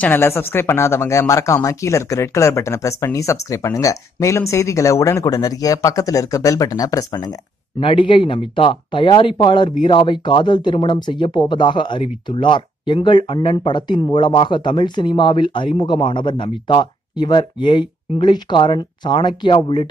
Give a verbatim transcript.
சேனலை சப்ஸ்கிரைப் பண்ணாதவங்க மறக்காம கீழ இருக்க ரெட் கலர் பட்டனை பிரஸ் பண்ணி சப்ஸ்கிரைப் பண்ணுங்க. மேலும் செய்திகளை உடனுக்குடன் அறிய பக்கத்துல இருக்க பெல் பட்டனை பிரஸ் பண்ணுங்க. நடிகை நமிதா தயாரிப்பாளர் வீராவை காதல் திருமணம் செய்ய போவதாக அறிவித்துள்ளார். எங்கள் அண்ணன் படத்தின் மூலமாக தமிழ் சினிமாவில் அறிமுகமானவர் நமிதா. இவர் ஏய், இங்கிலீஷ்காரன், சாணக்கியா உள்ளிட்ட